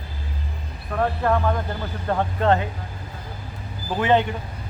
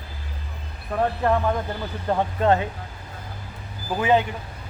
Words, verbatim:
स्वराज्य हा माझा जन्मसिद्ध हक्क आहे. बघूया इकडं.